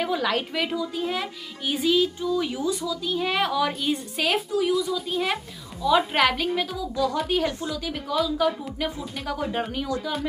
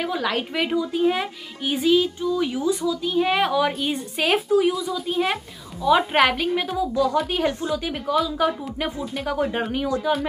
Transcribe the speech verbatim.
वो light weight होती हैं, इजी टू यूज़ होती हैं और सेफ टू यूज़ होती हैं और ट्रैवलिंग में तो वो बहुत ही हेल्पफुल होती है बिकॉज उनका टूटने फूटने का कोई डर नहीं होता और